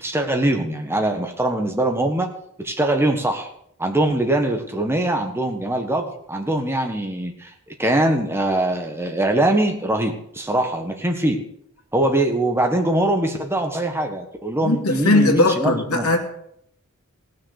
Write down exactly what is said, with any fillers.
تشتغل ليهم، يعني على المحترمه بالنسبه لهم، هم بتشتغل ليهم صح، عندهم لجان الكترونيه، عندهم جمال جبر، عندهم يعني كيان اعلامي رهيب بصراحه وناجحين فيه. هو بي وبعدين جمهورهم بيصدقهم في اي حاجه تقول لهم. من ادارتك بقى